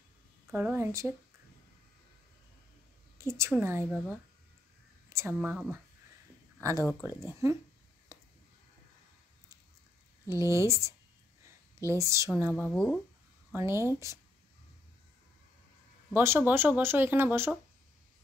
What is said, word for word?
করো হ্যান্ডশেক। কিছু নাই বাবা। আচ্ছা মা মা আদর করে দে। হুম লেস লেস সোনা বাবু অনেক। বসো বসো বসো এখানে বসো।